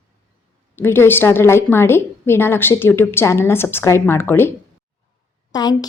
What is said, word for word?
Video ಇಷ್ಟ ಆದರೆ like ಮಾಡಿ, ವೀಣಾ ಲಕ್ಷಿತ್ ಯೂಟ್ಯೂಬ್ ಚಾನಲ್ನ ಸಬ್ಸ್ಕ್ರೈಬ್ ಮಾಡ್ಕೊಳ್ಳಿ. Thank you.